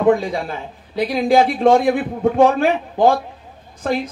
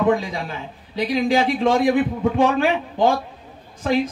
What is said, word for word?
ले जाना है। लेकिन इंडिया की ग्लोरी अभी फुटबॉल में बहुत सही